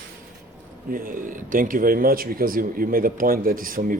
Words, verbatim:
Thank you very much, because you, you made a point that is for me